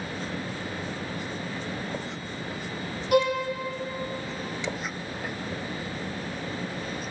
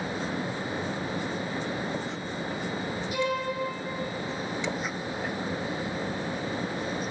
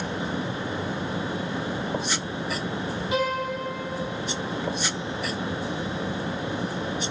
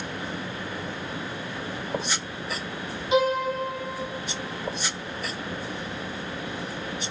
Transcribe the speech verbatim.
(no speech)